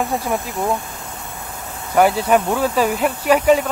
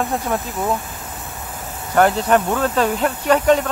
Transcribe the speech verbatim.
한 센티미터만 띄고. 자, 이제 잘 모르겠다. 키가 헷갈리더라고.